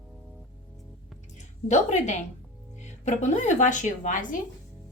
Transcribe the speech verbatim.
Добрий день! Пропоную вашій увазі